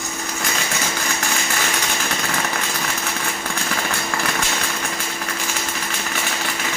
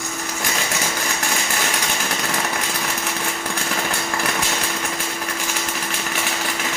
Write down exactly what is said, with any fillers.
(no speech)